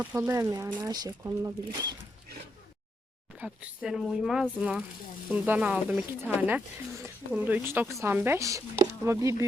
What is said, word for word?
Kapalıyım yani, her şey konulabilir. Kaktüslerim uymaz mı? Bundan aldım iki tane. Bunda üç doksan beş ama bir büyük